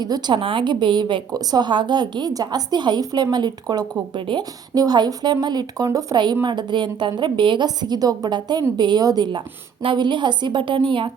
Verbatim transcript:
ಇದು ಚೆನ್ನಾಗಿ ಬೇಯಬೇಕು. ಸೊ ಹಾಗಾಗಿ ಜಾಸ್ತಿ ಹೈ ಫ್ಲೇಮಲ್ಲಿ ಇಟ್ಕೊಳ್ಳೋಕೆ ಹೋಗಬೇಡಿ. ನೀವು ಹೈ ಫ್ಲೇಮಲ್ಲಿ ಇಟ್ಕೊಂಡು ಫ್ರೈ ಮಾಡಿದ್ರಿ ಅಂತಂದರೆ ಬೇಗ ಸಿಗಿದೋಗ್ಬಿಡತ್ತೆ, ಇನ್ನು ಬೇಯೋದಿಲ್ಲ. ನಾವಿಲ್ಲಿ ಹಸಿ ಬಟಾಣಿ ಯಾಕೆ